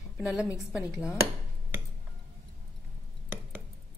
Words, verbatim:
இப்போ நல்லா மிக்ஸ் பண்ணிக்கலாம்.